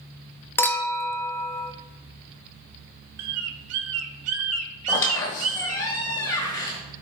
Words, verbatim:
(no speech)